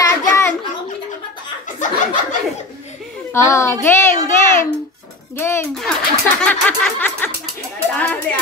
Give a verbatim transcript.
Dyan. Oh, game, game. Game.